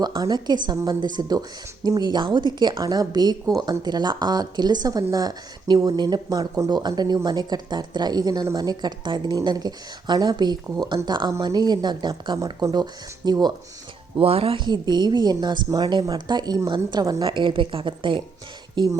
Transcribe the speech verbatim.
ಹಣಕ್ಕೆ ಸಂಬಂಧಿಸಿದ್ದು ನಿಮಗೆ ಯಾವುದಕ್ಕೆ ಹಣ ಬೇಕು ಅಂತಿರಲ್ಲ ಆ ಕೆಲಸವನ್ನು ನೀವು ನೆನಪು ಮಾಡಿಕೊಂಡು, ಅಂದರೆ ನೀವು ಮನೆ ಕಟ್ತಾ ಇರ್ತೀರ, ಈಗ ನಾನು ಮನೆ ಕಟ್ತಾ ಇದ್ದೀನಿ ನನಗೆ ಹಣ ಬೇಕು ಅಂತ ಆ ಮನೆಯನ್ನು ಜ್ಞಾಪಕ ಮಾಡಿಕೊಂಡು ನೀವು ವಾರಾಹಿ ದೇವಿಯನ್ನು ಸ್ಮರಣೆ ಮಾಡ್ತಾ ಈ ಮಂತ್ರವನ್ನು ಹೇಳ್ಬೇಕಾಗತ್ತೆ. ಈ